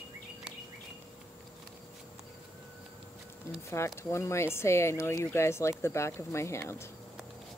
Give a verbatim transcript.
In fact, one might say I know you guys like the back of my hand.